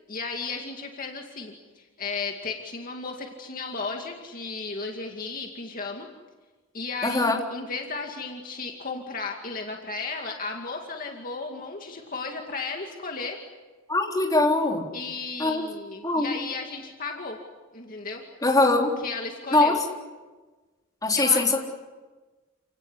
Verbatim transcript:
E aí a gente fez assim, é, te- tinha uma moça que tinha loja de lingerie e pijama, e aí, Aham. em vez da gente comprar e levar pra ela, a moça levou um monte de coisa pra ela escolher Ah, que legal. Ah, e, e bom. aí a gente pagou, entendeu? O que Aham. ela escolheu. Nossa, achei sensacional.